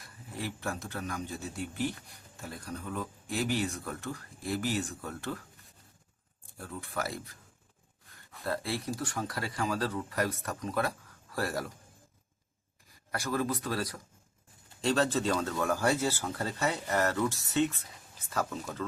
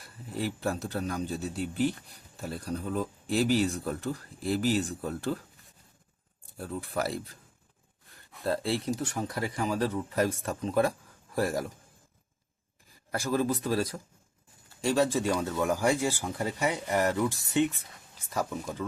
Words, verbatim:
এই প্রান্তটার নাম যদি দিই বি, তাহলে এখানে হলো A B is equal to A B is equal to root five. তা এই কিন্তু সংখ্যা রেখে আমাদের রুট ফাইভ স্থাপন করা হয়ে গেল। আশা করি বুঝতে পেরেছ। এইবার যদি আমাদের বলা হয় যে সংখ্যা রেখায় রুট সিক্স স্থাপন করো,